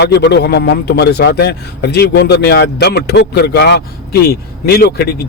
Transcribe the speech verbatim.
आगे बढ़ो, हम हम तुम्हारे साथ हैं। राजीव गोंदर ने आज दम ठोक कर कहा कि नीलो खेड़ी की